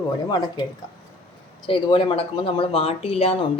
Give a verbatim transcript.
ഇതുപോലെ മടക്കിയെടുക്കാം. പക്ഷേ ഇതുപോലെ മടക്കുമ്പോൾ നമ്മൾ വാട്ടിയില്ല എന്നുണ്ട്